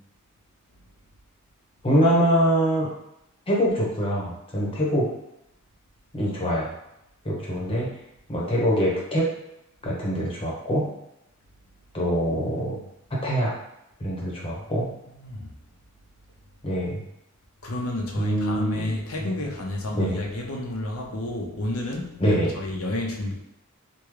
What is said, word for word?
동남아 태국 좋고요. 저는 태국이 좋아요. 태국 좋은데 뭐 태국의 푸켓 같은 데도 좋았고 또 파타야 이런 데도 좋았고 예. 그러면은 저희 다음에 음, 태국에 관해서 한번 네. 이야기해보는 걸로 하고 오늘은 네. 저희 여행 준